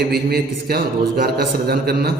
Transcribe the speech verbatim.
बीच में किसका रोजगार का सृजन करना,